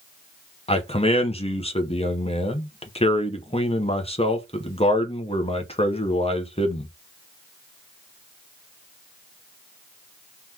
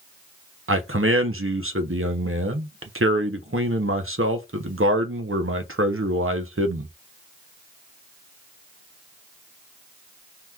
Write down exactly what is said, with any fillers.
I command you, said the young man, to carry the queen and myself to the garden where my treasure lies hidden.